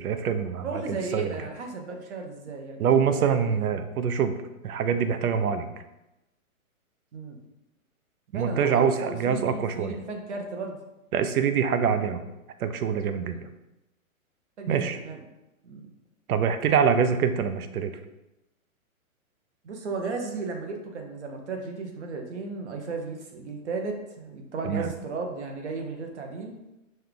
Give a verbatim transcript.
مش هيفرق هو معاك زي ايه بقى؟ الستايل. على حسب بقى بيشتغل ازاي يعني. لو مثلا فوتوشوب الحاجات دي محتاجة معالج، مم. فعلا مونتاج هو عاوز ال جهاز 3 أقوى دي شوية. محتاج كارت برضه. لا ال ثري دي حاجة عادية، محتاج شغل جامد جدا. محتاج جهاز ماشي. فعلا. مم. طب احكي لي على جهازك انت لما اشتريته. بص هو جهازي لما جبته كان زي ما قلت لك جي تي ستمية وتلاتين اي خمسة جيل جيل تالت، طبعا جهاز تمام. استيراد يعني جاي من غير تعديل.